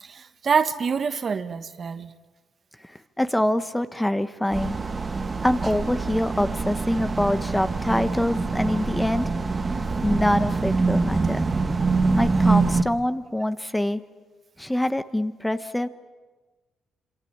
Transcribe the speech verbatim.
That's beautiful as well. It's also terrifying. I'm over here obsessing about job titles, and in the end, none of it will matter. My tombstone won't say she had an impressive